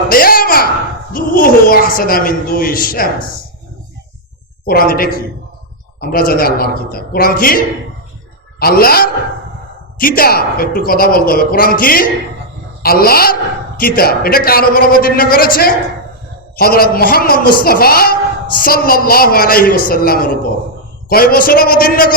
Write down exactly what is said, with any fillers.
কিয়ামা দুহু আহসানা মিন দুই শামস। কোরআন এটা কি? আমরা জানি আল্লাহর কিতাব। কোরআন কি? আল্লাহর কিতাব। একটু কথা বলতে হবে, কোরআন কি? আল্লাহর কিতাব। এটা কার উপর অবতীর্ণ করেছে? হযরত মুহাম্মদ মুস্তাফা সাল্লাল্লাহু আলাইহি ওয়াসাল্লামের উপর। কয় বছর অবতীর্ণ